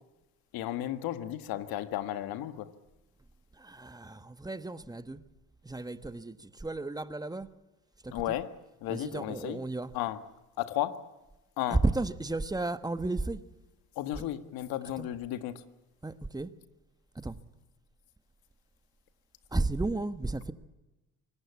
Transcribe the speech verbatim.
Et en même temps, je me dis que ça va me faire hyper mal à la main, quoi. Ah, en vrai, viens, on se met à deux. J'arrive avec toi, vas-y. Tu, tu vois l'arbre là là-bas? Ouais, vas-y, vas on, on essaye. On y va. un, à trois, un. Ah putain, j'ai réussi à, à enlever les feuilles. Oh, bien joué, même pas besoin de, du décompte. Ouais, ok. Attends. Ah, c'est long, hein, mais ça me fait.